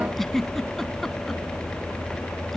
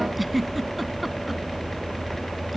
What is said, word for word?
(no speech)